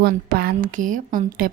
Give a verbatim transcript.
ಒಂದು ಪ್ಯಾನ್ಗೆ ಒಂದು ಟೇಬಲ್